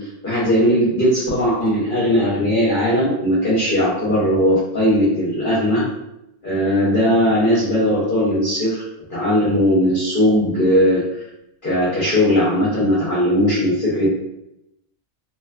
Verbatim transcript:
واحد زي بيل جيتس طبعا من اغنى اغنياء العالم، ما كانش يعتبر هو في قائمه الاغنى. آه، ده ناس بدأوا يعتبر من الصفر، اتعلموا من السوق، آه، ك- كشغل عامة، ما اتعلموش من فكرة